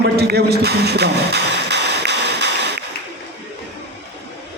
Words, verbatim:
బట్టి దేవుని స్తుతించుదాం.